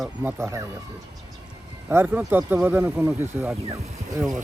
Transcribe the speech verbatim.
মাথা হয়ে গেছে, আর কোনো তত্ত্বাবধানে কোনো কিছু আর নাই এই অবস্থা।